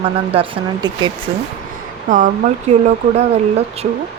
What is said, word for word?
మనం దర్శనం tickets normal క్యూలో కూడా వెళ్ళొచ్చు.